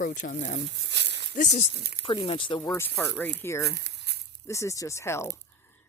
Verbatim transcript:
approach on them. This is pretty much the worst part right here. This is just hell.